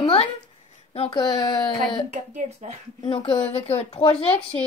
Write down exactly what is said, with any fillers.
Pokémon. Donc, euh, donc euh, avec euh, trois ex et